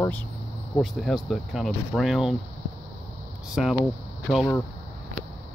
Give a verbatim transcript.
Of course, it has the kind of the brown saddle color